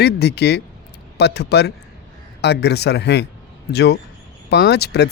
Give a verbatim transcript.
वृद्धि के पथ पर अग्रसर हैं, जो पाँच प्रतिशत